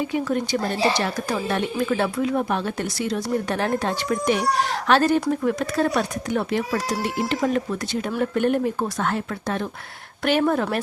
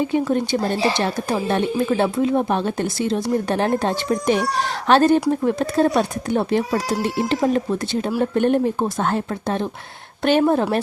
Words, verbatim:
ఆరోగ్యం గురించి మరింత జాగ్రత్త ఉండాలి. మీకు డబ్బు విలువ బాగా తెలుసు. ఈరోజు మీరు ధనాన్ని దాచిపెడితే అది రేపు మీకు విపత్కర పరిస్థితుల్లో ఉపయోగపడుతుంది. ఇంటి పనులు పూర్తి చేయడంలో పిల్లలు మీకు సహాయపడతారు. ప్రేమ రొమాన్స్